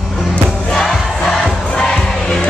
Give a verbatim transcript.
(no speech)